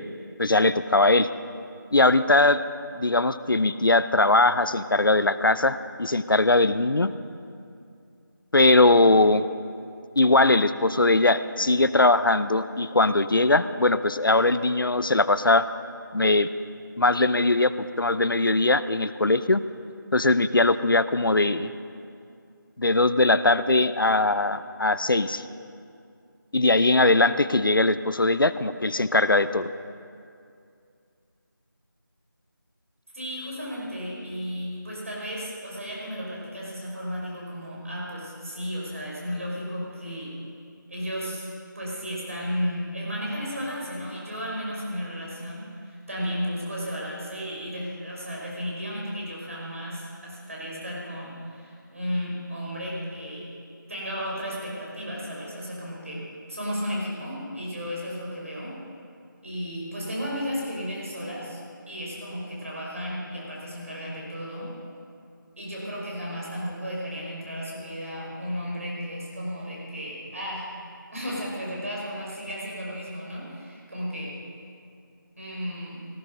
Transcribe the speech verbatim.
pues ya le tocaba a él. Y ahorita, digamos que mi tía trabaja, se encarga de la casa y se encarga del niño, pero igual el esposo de ella sigue trabajando y cuando llega, bueno, pues ahora el niño se la pasa eh, más de mediodía, un poquito más de mediodía en el colegio, entonces mi tía lo cuida como de, de dos de la tarde a, a seis. Y de ahí en adelante que llega el esposo de ella, como que él se encarga de todo. Sí, justamente, y pues tal vez, o sea, ya que me lo platicas de esa forma, digo como, ah, pues sí, o sea, es muy lógico que ellos, pues sí están, eh, manejan ese balance, ¿no? Y yo al menos en mi relación también busco ese balance y, y de- o sea, definitivamente que yo jamás aceptaría estar con un hombre que tenga otra expectativa, ¿sabes? O sea, como que somos un equipo y yo eso es lo que veo. Y pues tengo amigas que viven solas y es como que trabajan y aparte se encargan de todo. Y yo creo que jamás tampoco dejarían entrar a su vida un hombre que es como de que, ah, o sea, pues de todas formas sigue haciendo lo mismo, ¿no? Como que, mm,